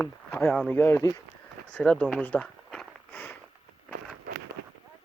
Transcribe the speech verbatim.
ayağını gördük. Sıra domuzda.